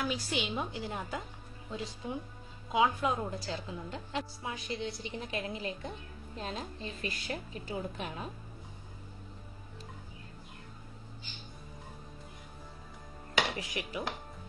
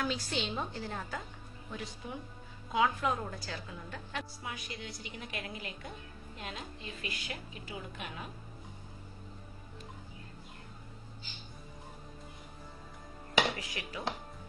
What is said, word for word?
Mix ചെയ്യുമ്പോൾ ഇതിനകത്ത് ഒരു സ്പൂൺ കോൺഫ്ലവർ കൂടെ ചേർക്കുന്നുണ്ട്. സ്മാഷ് ചെയ്ത് വെച്ചിരിക്കുന്ന കിഴങ്ങിലേക്ക് ഞാൻ ഈ ഫിഷ് ഇട്ട് കൊടുക്കുകയാണ്. ഫിഷ് ഇട്ടു.